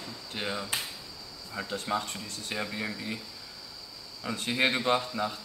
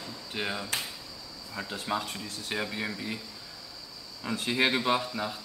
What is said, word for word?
der halt das macht für dieses Airbnb, uns hierher gebracht nach